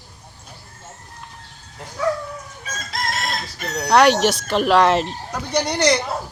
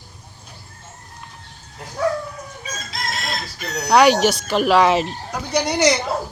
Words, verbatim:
Ay, Diyos ko, Lord. Tabi dyan, Nini.